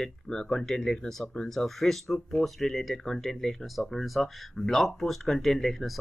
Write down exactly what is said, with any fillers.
content लेख्न सक्नुहुन्छ, Facebook post related content लेख्न सक्नुहुन्छ, ब्लग पोस्ट कन्टेन्ट लेख्न